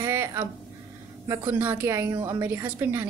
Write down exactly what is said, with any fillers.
है। अब मैं खुद नहा के आई हूँ, अब मेरे हस्बैंड नहाने